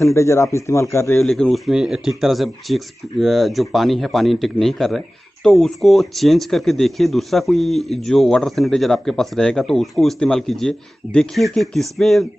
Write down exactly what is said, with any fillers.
Sanitiser आप इस्तेमाल कर रहे हो लेकिन उसमें ठीक तरह से चेक्स जो पानी है पानी इनटेक नहीं कर रहे हैं, तो उसको चेंज करके देखिए, दूसरा कोई जो वाटर सैनिटाइजर आपके पास रहेगा तो उसको इस्तेमाल कीजिए। देखिए कि किसमें